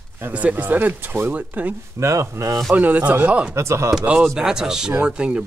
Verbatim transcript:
And is, then, that, uh, is that a toilet thing? No, no. Oh, no, that's oh, a hub. That's a hub. That's oh, a that's hub, a smart yeah. thing to